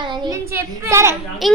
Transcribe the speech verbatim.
సరే.